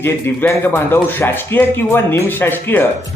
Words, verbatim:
जे दिव्यांग बांधव शासकीय किंवा निमशासकीय